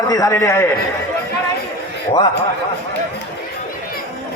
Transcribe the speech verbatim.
झालेली आहे. वा